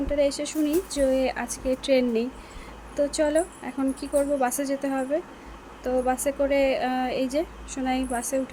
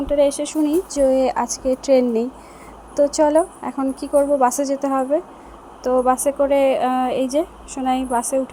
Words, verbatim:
কাউন্টারে এসে শুনি যে আজকে ট্রেন নেই। তো চলো এখন কি করব, বাসে যেতে হবে। তো বাসে করে এই যে সোনাই বাসে উঠে